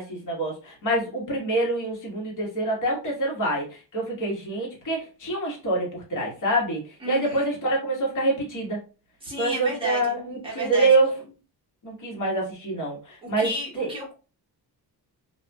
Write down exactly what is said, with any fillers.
esse negócio. Mas o primeiro e o segundo e o terceiro, até o terceiro vai. Que eu fiquei, gente, porque tinha uma história por trás, sabe? Uhum. E aí depois a história começou a ficar repetida. Sim, então, é verdade. Ficar... É verdade. Eu não quis mais assistir, não. O Mas que... Te... O que eu...